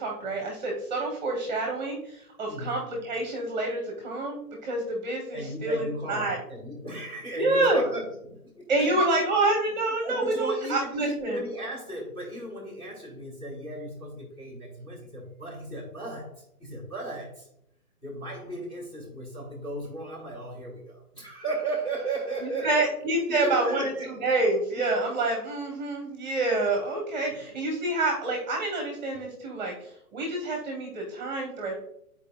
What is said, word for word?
talked, right? I said subtle foreshadowing of complications later to come because the business And you still and is you not. called and you and you Yeah. And you were like, "Oh, I didn't know. No, we But you know, don't." I, even even when listen. he answered, but even when he answered me and said, "Yeah, you're supposed to get paid next Wednesday," he said, "But," he said, "But," he said, "But there might be an instance where something goes wrong." I'm like, "Oh, here we go." He said he said about one or two days. Yeah, I'm like, "Mhm, yeah, okay." And you see how like, I didn't understand this too, like, we just have to meet the time threshold.